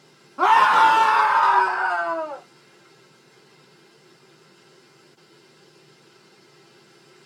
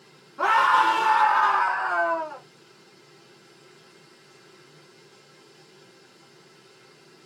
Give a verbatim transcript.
(no speech)